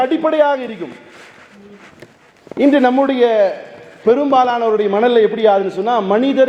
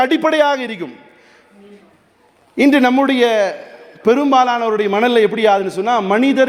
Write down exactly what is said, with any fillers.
அடிப்படையாக இருக்கும். இன்று நம்முடைய பெரும்பாலானவருடைய மனநிலை எப்படி ஆகுதுன்னு சொன்னால், மனிதர்